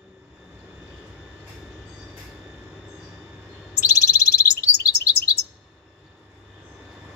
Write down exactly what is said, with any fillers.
(no speech)